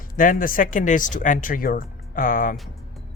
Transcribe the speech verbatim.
Then the second is to enter your uh,